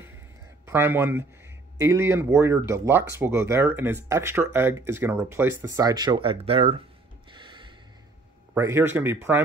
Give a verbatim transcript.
Prime one Alien Warrior Deluxe will go there, and his extra egg is going to replace the Sideshow egg there. Right here is going to be Prime